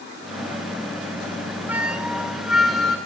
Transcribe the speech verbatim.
(no speech)